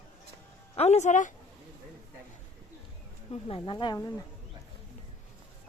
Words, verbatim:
आउनु छोरा भाइमालाई आउनु न